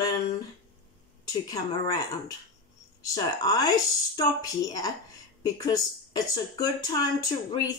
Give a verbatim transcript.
to come around. So I stop here because it's a good time to rethink